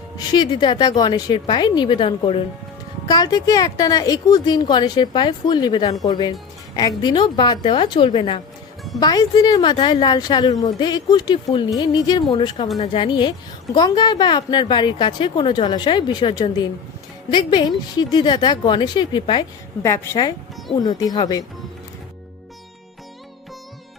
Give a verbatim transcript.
সিদ্ধিদাতা গণেশের পায়ে নিবেদন করুন। কাল থেকে একটানা একুশ দিন গণেশের পায়ে ফুল নিবেদন করবেন, একদিনও বাদ দেওয়া চলবে না। বাইশ দিনের মাথায় লাল শালুর মধ্যে একুশটি ফুল নিয়ে নিজের মনস্কামনা জানিয়ে গঙ্গায় বা আপনার বাড়ির কাছে কোনো জলাশয়ে বিসর্জন দিন। দেখবেন সিদ্ধিদাতা গণেশের কৃপায় ব্যবসায় উন্নতি হবে।